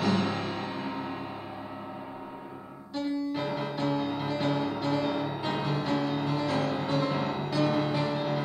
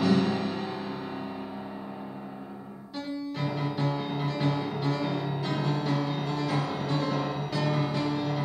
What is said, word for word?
(no speech)